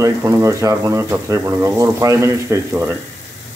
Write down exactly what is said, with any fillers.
Like பண்ணுங்கள், share பண்ணுங்கள், subscribe பண்ணுங்கள். ஒரு ஃபைவ் மினிட்ஸ் கழிச்சு வரேன்.